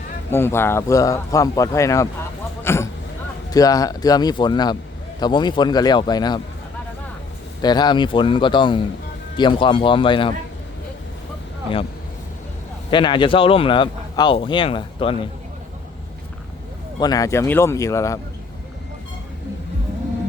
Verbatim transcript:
มุ่งผ่าเพื่อความปลอดภัยนะครับ เทื่อเทื่อมีฝนนะครับถ้าบ่มีฝนก็เลี้ยวไปนะครับแต่ถ้ามีฝนก็ต้องเตรียมความพร้อมไว้นะครับนี่ครับแต่น่าจะเศร้าล่มแล้วครับเอ้าแห้งแล้วตอนนี้ว่าน่าจะมีล่มอีกแล้วครับ